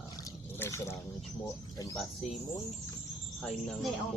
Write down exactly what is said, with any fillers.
Đây serang semua empasi mun hai nang